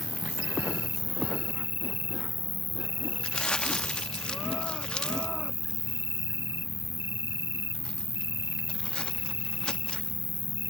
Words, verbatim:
(no speech)